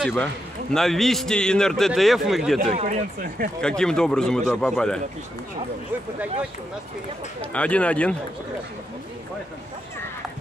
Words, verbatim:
Спасибо. На Висте и на эр тэ тэ эф мы где-то? Каким-то образом мы туда попали? Один-один.